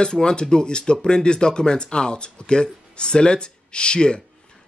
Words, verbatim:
Next we want to do is to print these documents out. Okay, select share.